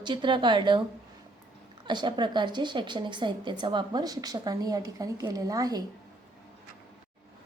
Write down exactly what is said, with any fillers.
चित्र काढलं, अशा प्रकारचे शैक्षणिक साहित्याचा वापर शिक्षकांनी या ठिकाणी केलेला आहे.